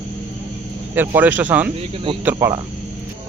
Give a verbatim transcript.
এরপরে স্টেশন উত্তরপাড়া।